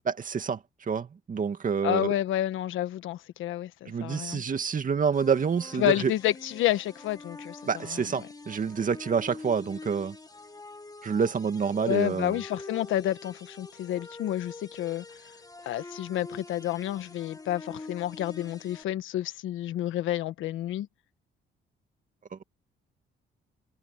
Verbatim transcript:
Bah, c'est ça, tu vois? Donc Ah heu ouais, ouais, non, j'avoue, dans ces cas-là, ouais, ça je me sert dis: à «Si rien. je si je le mets en mode avion, ça Tu veut dire vas que le j'ai» désactiver à chaque fois, donc heu, ça Bah, sert à c'est rien, ça, ouais. je vais le désactiver à chaque fois, donc heu, je le laisse en mode normal et Ouais, bah, heu oui, forcément, tu adaptes en fonction de tes habitudes. Moi, je sais que, bah, si je m'apprête à dormir, je vais pas forcément regarder mon téléphone, sauf si je me réveille en pleine nuit.